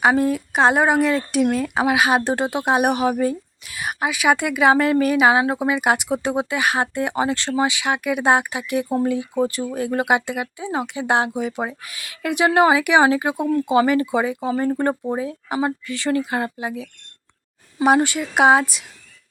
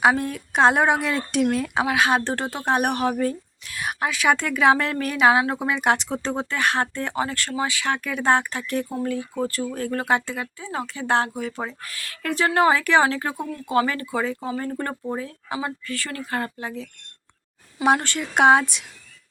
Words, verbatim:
আমি কালো রঙের একটি মেয়ে, আমার হাত দুটো তো কালো হবেই। আর সাথে গ্রামের মেয়ে নানান রকমের কাজ করতে করতে হাতে অনেক সময় শাকের দাগ থাকে, কমলি কচু এগুলো কাটতে কাটতে নখে দাগ হয়ে পড়ে। এর জন্য অনেকে অনেক রকম কমেন্ট করে, কমেন্টগুলো পড়ে আমার ভীষণই খারাপ লাগে। মানুষের কাজ